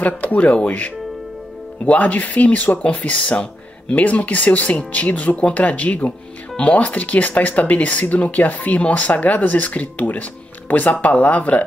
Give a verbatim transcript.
cura hoje. Guarde firme sua confissão, mesmo que seus sentidos o contradigam. Mostre que está estabelecido no que afirmam as Sagradas Escrituras, pois a palavra